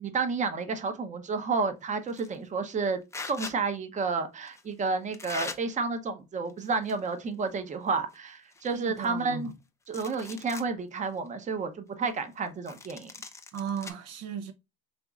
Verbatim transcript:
你当你养了一个小宠物之后，它就是等于说是种下一个一个那个悲伤的种子。我不知道你有没有听过这句话，就是他们总有一天会离开我们，所以我就不太敢看这种电影。哦，是是。